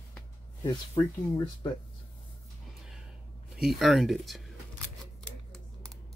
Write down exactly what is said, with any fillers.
his freaking respect. He earned it.